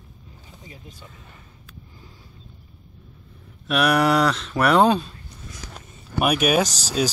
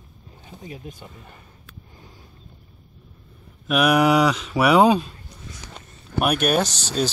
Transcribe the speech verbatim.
How do they get this up here? Uh, well, my guess is